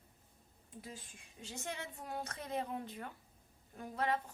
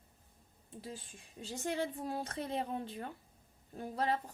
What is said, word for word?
dessus. J'essaierai de vous montrer les rendus. Hein. Donc voilà pour